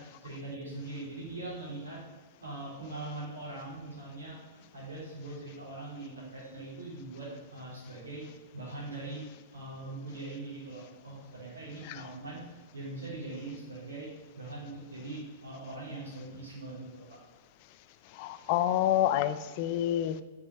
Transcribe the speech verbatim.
ceritanya sendiri. Jadi dia melihat uh, pengalaman orang, misalnya ada sebuah cerita orang di internet, nah itu dibuat uh, sebagai bahan dari uh, bukunya ini. Oh ternyata ini pengalaman yang bisa dijadikan sebagai bahan untuk jadi uh, orang yang skeptisme gitu Pak. Oh, I see.